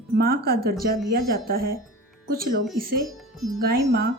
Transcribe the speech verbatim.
माँ का दर्जा दिया जाता है। कुछ लोग इसे गाय माँ